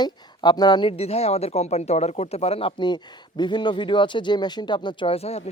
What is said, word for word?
আপনারা নির্দ্বিধায় আমাদের কোম্পানিতে অর্ডার করতে পারেন। আপনি বিভিন্ন ভিডিও আছে, যে মেশিনটা আপনার চয়েস হয় আপনি